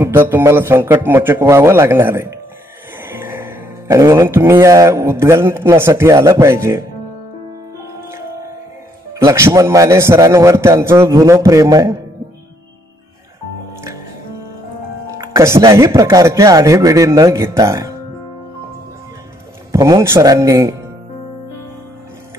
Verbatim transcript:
सुद्धा तुम्हाला संकट मोचक व्हावं लागणार आहे आणि म्हणून तुम्ही या उद्गलनासाठी आलं पाहिजे। लक्ष्मण माने सरांवर त्यांचं जुनं प्रेम आहे। कसल्याही प्रकारचे आढेवेढे न घेता फमून सरांनी